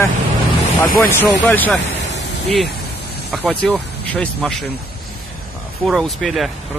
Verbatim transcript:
Огонь шел дальше и охватил шесть машин. Фуры успели